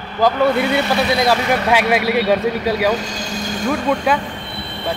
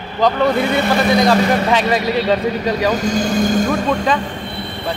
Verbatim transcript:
वो आप लोगों को धीरे धीरे पता चलेगा। अभी मैं बैग वैग लेके घर से निकल गया हूँ, झूठ मूठ का।